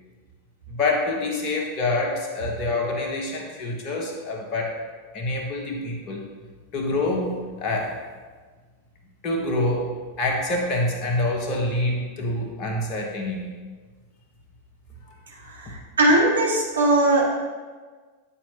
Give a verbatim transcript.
but to the safeguards uh, the organization futures, uh, but enable the people to grow uh, to grow acceptance and also lead through uncertainty. And this uh,